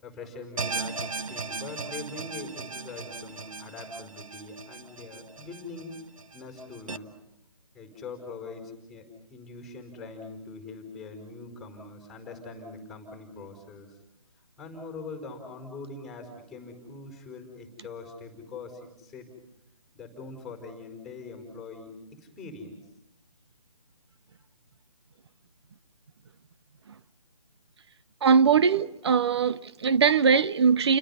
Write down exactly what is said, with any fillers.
a fresher may lack experience, but they bring a enthusiasm, adaptability, and a willingness to learn. H R provides a induction training to help a newcomers understand the company process. And moreover, the onboarding has become a crucial H R step because it set the tone for the entire employee experience. Onboarding uh, done well increase